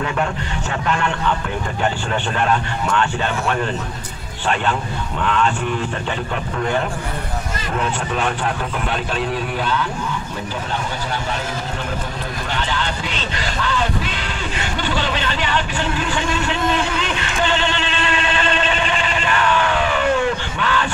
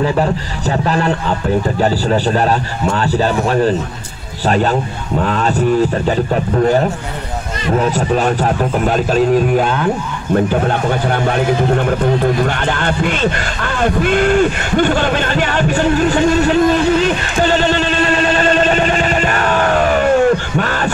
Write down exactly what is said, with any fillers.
lebar sertanan. Apa yang terjadi saudara-saudara? Masih dalam angin. Sayang, masih terjadi top duel. Duel satu lawan satu. Kembali kali ini Rian mencoba lakukan serangan balik untuk nomor tujuh. Ada Alfi. Alfi. Musuh kalau penalti Alfi sendiri sendiri sendiri sendiri.